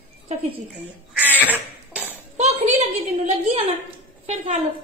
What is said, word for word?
चखी चीज खाइए भुख नहीं लगी तेनू लगी है ना फिर खा लो।